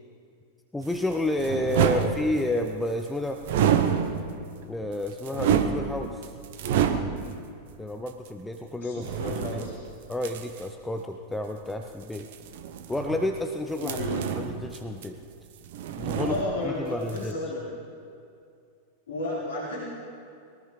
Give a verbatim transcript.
وفي شغل في اسمه ده اسمها سوبر هاوس، تبقى برضه في البيت وكل يوم اه يديك تاسكات وبتاع وانت قاعد في البيت، واغلبيه اصلا شغل ما بينزلش من البيت، غلط يجي ما بينزلش. وعلى فكره